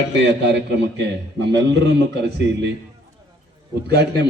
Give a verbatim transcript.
ಉದ್ಘಾಟನೆಯ ಕಾರ್ಯಕ್ರಮಕ್ಕೆ ನಮ್ಮೆಲ್ಲರನ್ನು ಕರೆಸಿ ಇಲ್ಲಿ ಉದ್ಘಾಟನೆ